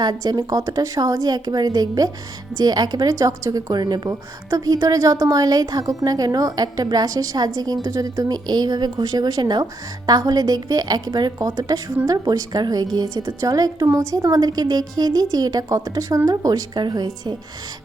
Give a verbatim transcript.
আজ যে আমি কতটা সহজে একেবারে দেখবে যে একেবারে চকচকে করে নেব। তো ভিতরে যত ময়লাই থাকুক না কেন একটা ব্রাশের সাহায্যে কিন্তু যদি তুমি এইভাবে ঘষে ঘষে নাও তাহলে দেখবে একেবারে কতটা সুন্দর পরিষ্কার হয়ে গিয়েছে। তো চলো একটু মুছে তোমাদেরকে দেখিয়ে দিই যে এটা কতটা সুন্দর পরিষ্কার হয়েছে।